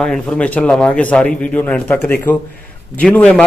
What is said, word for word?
information लवांगे सारी video and तक देखो जिन्होंने